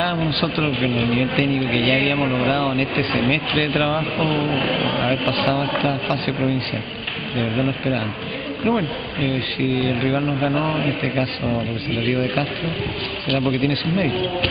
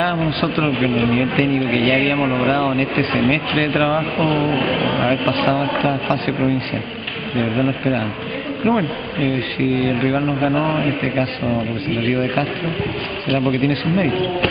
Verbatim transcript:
Nosotros con el nivel técnico que ya habíamos logrado en este semestre de trabajo, haber pasado esta fase provincial, de verdad lo esperaban. Pero bueno, eh, si el rival nos ganó, en este caso representativo de Castro, será porque tiene sus méritos.